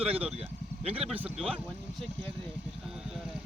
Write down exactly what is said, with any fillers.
ಎಗ್ರೆ ಬಿಡಿಸ್ತೀವ ಒಂದು ನಿಮಿಷ ಕೇಳ್ರಿ.